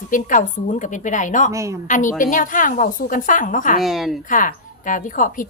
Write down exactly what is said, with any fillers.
สิเป็นเก้าศูนย์ก็เป็นไปได้เนาะอันนี้เป็นแนวทางเว้าสู่กันฟังเนาะค่ะค่ะก็วิเคราะห์พิ